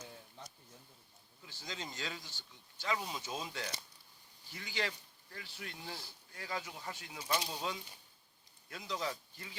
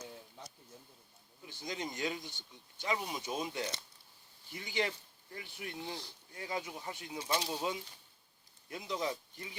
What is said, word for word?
맞게 연도를 만들고. 그래 선생님 예를 들어서 그 짧으면 좋은데 길게 뺄 수 있는 빼가지고 할 수 있는 방법은 연도가 길게